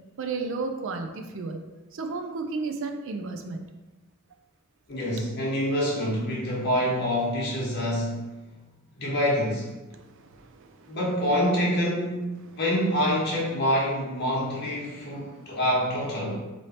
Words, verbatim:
or a low quality fuel. So, home cooking is an investment. Yes, an investment with the point of dishes as dividends. But point taken, when I check my monthly food app total,